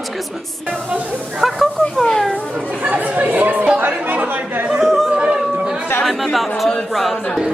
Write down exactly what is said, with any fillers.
It's Christmas. I'm about to run.